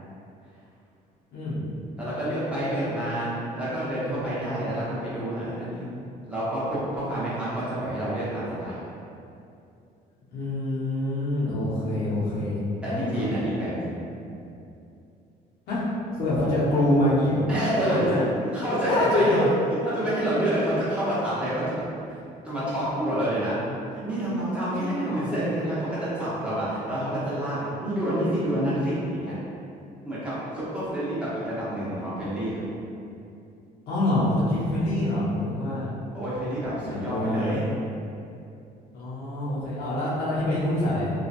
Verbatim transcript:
อืมแล้วเราก็เลือกไปเลือกมาแล้วก็เดินเข้าไปได้แล้วเราก็ไปดูว่าเอออันนี้เราก็พวกพ่อค้าแม่ค้าก็จะปล่อยให้เราเลือกตามสบายอืมโอเคโอเคแต่ที่จีนน่ะอีกแบบหนึ่งฮะคือแบบเขาจะกรูมาอย่างนี้แบบเออเขาจะตัวอย่างเขาจะไม่ให้เราเลือกเขาจะเข้ามาตัดเลยเขาจะจะมาช็อตหัวเราเลยนะนี่เราเอาเก้าแค่เนี่ยมาเส้นเนี่ยแล้วเขาก็จะจับเราอะแล้วเขาก็จะลากนี่ดูอันนี้สิดูอันนั้นสิอย่างเงี้ยเหมือนกับซุปเปอร์เฟรนลี่แบบอีกระดับหนึ่งของความเฟรนลี่อะอ๋อเหรอคนจีนเฟรนลี่เหรอผมนึกว่าโอ้ยเฟรนลี่แบบสุดยอดไปเลยอ๋อโอเคเอาแล้วแล้วที่ไปนู่นสาย